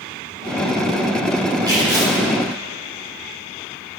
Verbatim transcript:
(no speech)